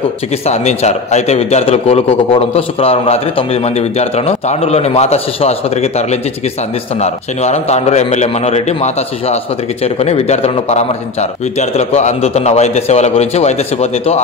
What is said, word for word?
చికిత్స అందించారు. అయితే విద్యార్థులు కోలుకోకపోవడంతో శుక్రవారం రాత్రి తొమ్మిది మంది విద్యార్థులను తాండూరులోని మాతా శిశు ఆసుపత్రికి తరలించి చికిత్స అందిస్తున్నారు. శనివారం తాండూరు ఎమ్మెల్యే మనోహర్ రెడ్డి మాతా శిశు ఆసుపత్రికి చేరుకుని విద్యార్థులను పరామర్శించారు. విద్యార్థులకు అందుతున్న వైద్య సేవల గురించి వైద్య సిబ్బందితో